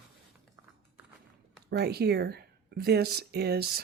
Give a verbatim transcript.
right here, this is